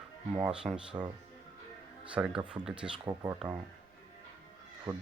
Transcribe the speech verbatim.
motions, సరిగ్గా food తీసుకోకపోవటం, food